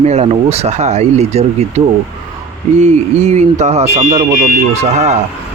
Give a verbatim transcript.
ಸಮ್ಮೇಳನವೂ ಸಹ ಇಲ್ಲಿ ಜರುಗಿದ್ದು ಈ ಈ ಇಂತಹ ಸಂದರ್ಭದಲ್ಲಿಯೂ ಸಹ